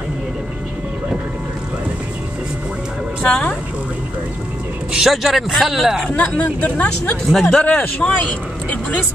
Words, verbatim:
ها؟ شجر مخلع ما قدرناش ندخل. نقدرش؟ ماي البوليس